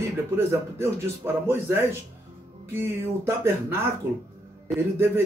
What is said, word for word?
Bíblia, por exemplo, Deus disse para Moisés que o tabernáculo ele deveria